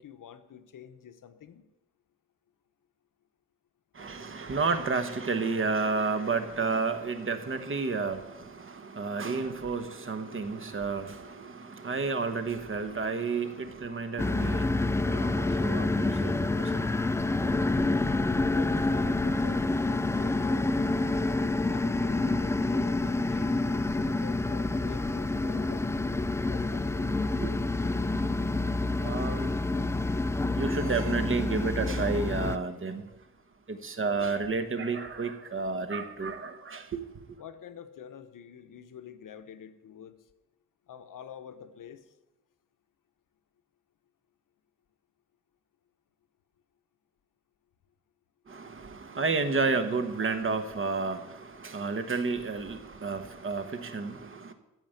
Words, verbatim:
you want to change something? Not drastically, uh, but uh, it definitely uh, uh, reinforced some things uh, I already felt. I it reminded me um, you should definitely give it a try. Uh, then it's a relatively quick uh, read too. What kind of genres do you usually gravitate towards? I'm all over the place. I enjoy a good blend of uh, uh, literally uh, uh, uh, fiction